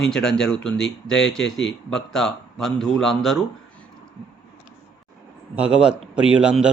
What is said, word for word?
నిర్వహించడం జరుగుతుంది. దయచేసి భక్త బంధువులందరూ, భగవత్ ప్రియులందరూ